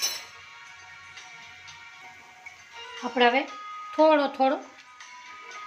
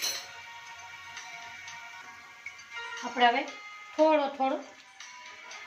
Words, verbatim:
આપણે હવે થોડો થોડો